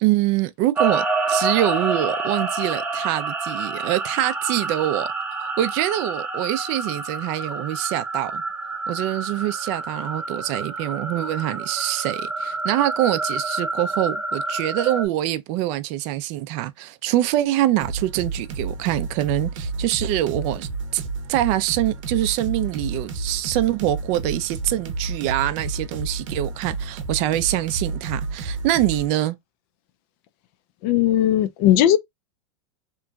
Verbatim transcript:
嗯，如果只有我忘记了他的记忆，而他记得我，我觉得我我一睡醒睁开眼，我会吓到，我真的是会吓到，然后躲在一边，我会问他你是谁，然后他跟我解释过后，我觉得我也不会完全相信他，除非他拿出证据给我看，可能就是我在他生就是生命里有生活过的一些证据啊，那些东西给我看，我才会相信他。那你呢？嗯，你就是